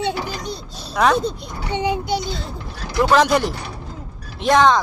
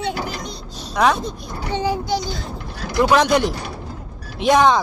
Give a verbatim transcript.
हा कुरकुरान थेली या